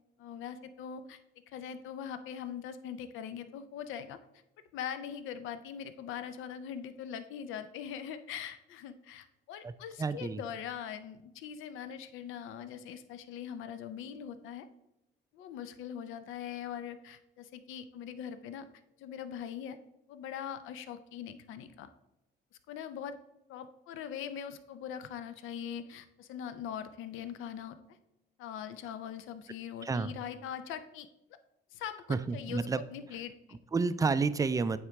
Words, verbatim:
अ, वैसे तो देखा जाए तो वहाँ पे हम दस घंटे करेंगे तो हो जाएगा, बट मैं नहीं कर पाती, मेरे को बारह चौदह घंटे तो लग ही जाते हैं। और अच्छा उसके जी। दौरान चीज़ें मैनेज करना, जैसे स्पेशली हमारा जो मील होता है, वो मुश्किल हो जाता है। और जैसे कि मेरे घर पे ना, जो मेरा भाई है, वो बड़ा अ, शौकीन है खाने का। उसको ना बहुत प्रॉपर वे में उसको पूरा खाना चाहिए। जैसे नॉ नॉर्थ इंडियन खाना होता है, दाल, चावल, सब्ज़ी, अच्छा। रोटी, रायता, चटनी, मतलब सब कुछ चाहिए उसको मतलब अपनी प्लेट में। फुल थाली चाहिए मत